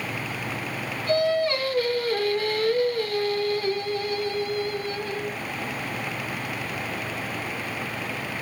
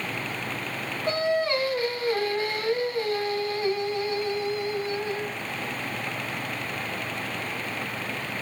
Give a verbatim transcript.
(no speech)